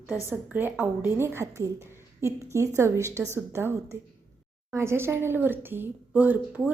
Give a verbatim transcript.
तर सगळे आवडीने खातील इतकी चविष्ट सुद्धा होते। माझ्या चॅनलवरती भरपूर